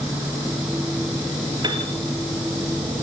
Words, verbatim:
(no speech)